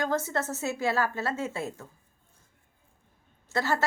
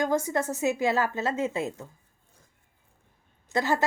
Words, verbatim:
व्यवस्थित असा शेप याला आपल्याला देता येतो. तर हाता